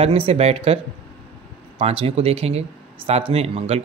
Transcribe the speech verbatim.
लग्न से बैठकर पाँचवें को देखेंगे, सातवें मंगल